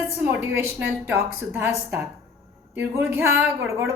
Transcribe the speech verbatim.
Motivational talk सुद्धा असतात. तिळगुळ घ्या, गोड गोड